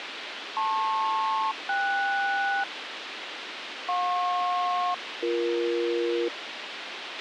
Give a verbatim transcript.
(no speech)